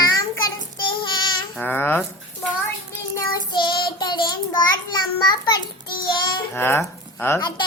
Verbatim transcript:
काम करते हैं। हाँ बहुत दिनों से ट्रेन बहुत लंबा पड़ती है। हाँ और